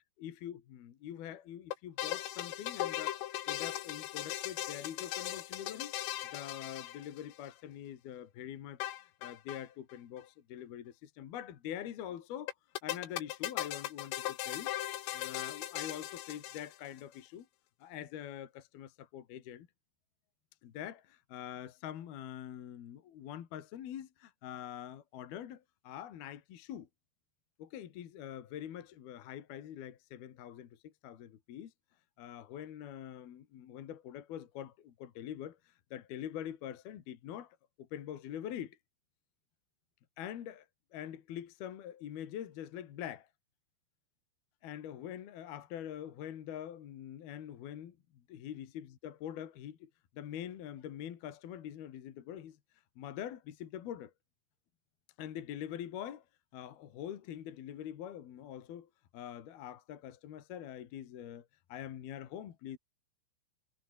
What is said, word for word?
If you hmm, you have you, if you bought something and the product in product with there is open box delivery, the delivery person is uh, very much uh, there to open box delivery the system. But there is also another issue I want, wanted to tell. uh, I also face that kind of issue uh, as a customer support agent, that uh, some um, one person is uh, ordered a Nike shoe. Okay, it is uh, very much uh, high prices, like seven thousand to six thousand rupees. Uh, when um, when the product was got got delivered, the delivery person did not open box delivery it, and and click some uh, images just like black. And when uh, after uh, when the mm, and when he receives the product, he the main um, the main customer did not receive the product, his mother received the product. And the delivery boy, uh, whole thing, the delivery boy um, also uh, the, asks the customer, sir, uh, it is uh, I am near home, please.